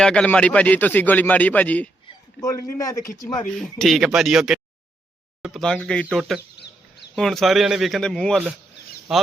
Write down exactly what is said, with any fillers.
ਆ ਗੱਲ ਮਾਰੀ ਭਾਜੀ, ਤੁਸੀਂ ਗੋਲੀ ਮਾਰੀ ਭਾਜੀ? ਗੋਲੀ ਨਹੀਂ, ਮੈਂ ਤੇ ਖਿੱਚੀ ਮਾਰੀ। ਠੀਕ ਹੈ ਭਾਜੀ, ਓਕੇ। ਪਤੰਗ ਗਈ ਟੁੱਟ। ਹੁਣ ਸਾਰੇ ਜਣੇ ਵੇਖਣ ਦੇ ਮੂੰਹ ਵੱਲ।